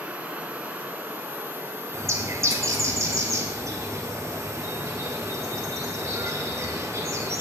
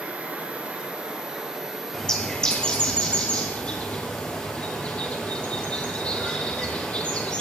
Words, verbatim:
(no speech)